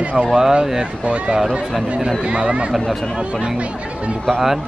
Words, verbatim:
awal yaitu Kota Aruk, selanjutnya nanti malam akan dilaksanakan opening pembukaan